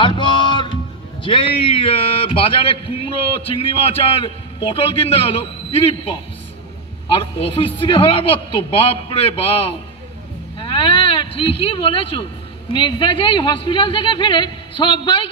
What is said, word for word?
তারপর যেই বাজারে কুমড়ো চিংড়ি মাছ আর পটল কিনতে গেল ইরি বাপস, আর অফিস থেকে ফেরার পর তো বাপরে বাপ। হ্যাঁ ঠিকই বলেছো, মেঘদা যেই হসপিটাল থেকে ফেরে সবাই